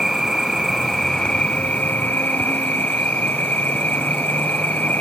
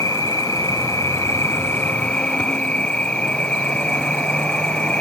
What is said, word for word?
(no speech)